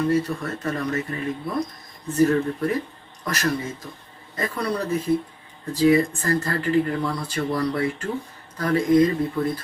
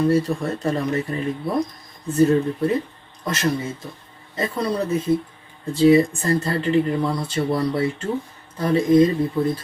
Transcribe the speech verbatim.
সংজ্ঞায়িত হয় তাহলে আমরা এখানে লিখব জিরোর বিপরীত অসংজ্ঞায়িত। এখন আমরা দেখি যে সাইন থার্টি ডিগ্রির মান হচ্ছে ওয়ান বাই টু, তাহলে এর বিপরীত